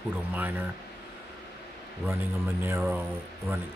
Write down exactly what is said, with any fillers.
Poodle Miner, running a Monero, running